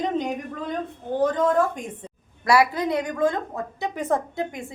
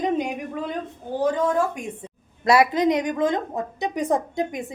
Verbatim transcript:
navy ബ്ലൂവിലും ഓരോരോ piece, ബ്ലാക്കിലും navy ബ്ലൂവിലും ഒറ്റ piece ഒറ്റ പീസ്